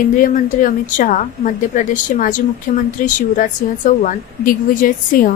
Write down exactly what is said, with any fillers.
केंद्रीय मंत्री अमित शहा, मध्य प्रदेशचे माजी मुख्यमंत्री शिवराज सिंह चौहान, दिग्विजय सिंह